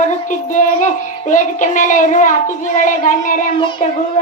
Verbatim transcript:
ವೇದಿಕೆ ಮೇಲೆ ಇರುವ ಅತಿಥಿಗಳೇ, ಗಣ್ಯರೇ, ಮುಖ್ಯ ಗುರು